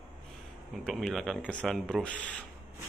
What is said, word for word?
untuk menghilangkan kesan bros.